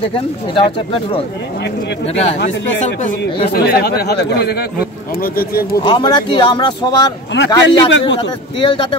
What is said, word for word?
দেখেন এটা হচ্ছে পেট্রোল, এটা স্পেশাল আমরা কি আমরা সবার গাড়ি আছে তেল যাতে